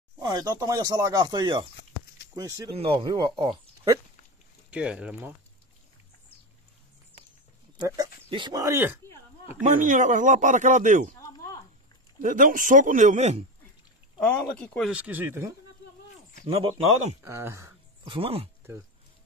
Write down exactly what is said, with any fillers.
Ó, então o tamanho dessa lagarta aí, ó. Conhecida enorme, viu? Ó. Eita. Que é? Ela morre? É, é. Ixi, Maria. Maninha, lá para que ela deu. Ela morre. Deu um soco nele mesmo. Olha que coisa esquisita, viu? Não bota nada? Ah. Tá fumando? Tô.